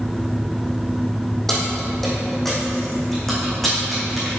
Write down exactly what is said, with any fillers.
(no speech)